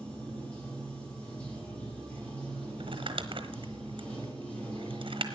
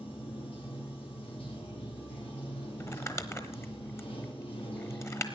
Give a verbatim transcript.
(no speech)